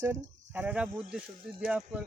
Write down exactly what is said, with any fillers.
আর এরা বুদ্ধি শুদ্ধি দেওয়ার পর